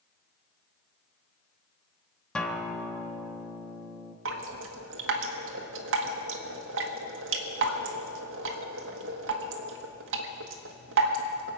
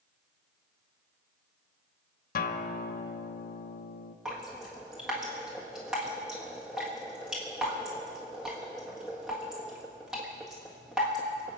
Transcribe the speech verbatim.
(no speech)